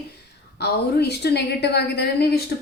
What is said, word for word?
ಅವರು ಇಷ್ಟು ನೆಗೆಟಿವ್ ಆಗಿದ್ದಾರೆ, ನೀವು ಇಷ್ಟು